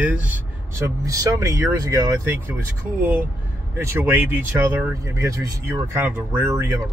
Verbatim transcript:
is. So, so many years ago, I think it was cool that you waved each other, you know, because you were kind of the rarity of the